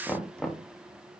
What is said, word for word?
(no speech)